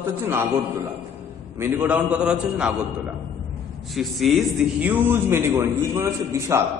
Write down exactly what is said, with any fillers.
হচ্ছে নাগরদোলা, merry go round কথাটা হচ্ছে নাগরদোলা। She sees the huge merry-go-round, huge মানে হচ্ছে বিশাল,